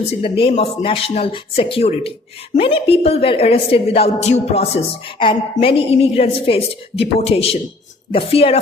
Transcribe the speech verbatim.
in the name of national security. Many people were arrested without due process, and many immigrants faced deportation. The fear of